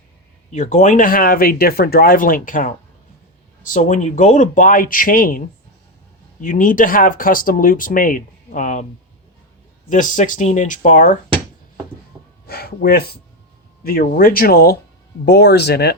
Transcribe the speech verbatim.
you're going to have a different drive link count. So when you go to buy chain, you need to have custom loops made. Um, this sixteen inch bar with the original bores in it